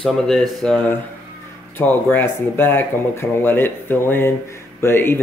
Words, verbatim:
Some of this uh, tall grass in the back, I'm gonna kind of let it fill in, but even